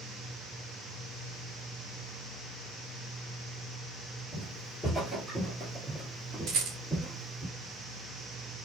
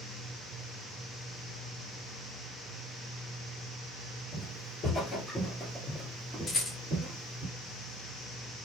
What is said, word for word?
(no speech)